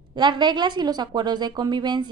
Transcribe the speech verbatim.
Las reglas y los acuerdos de convivencia.